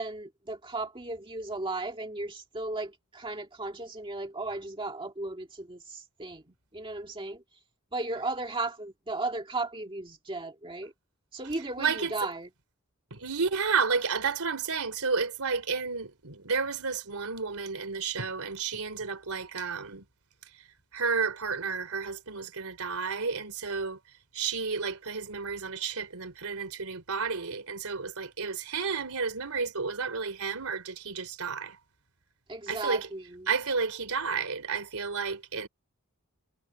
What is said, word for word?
and the copy of you is alive and you're still like kind of conscious and you're like, oh, I just got uploaded to this thing. You know what I'm saying? But your other half of the other copy of you is dead, right? So either way, like you die. Yeah, like that's what I'm saying. So it's like in there was this one woman in the show and she ended up like um her partner, her husband was gonna die, and so she like put his memories on a chip and then put it into a new body, and so it was like it was him, he had his memories, but was that really him or did he just die? Exactly. I feel like I feel like he died. I feel like in